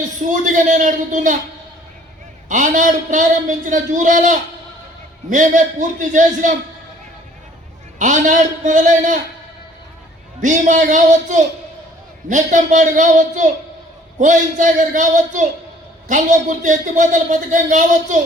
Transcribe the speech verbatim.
సూటిగా నేను అడుగుతున్నా, ఆనాడు ప్రారంభించిన జూరాల మేమే పూర్తి చేసినాం. ఆనాడు మొదలైన భీమా కావచ్చు, నెట్టంపాడు కావచ్చు, కోయిల్ సాగర్ కావచ్చు, కల్వకుర్తి ఎత్తిపోతల పథకం కావచ్చు,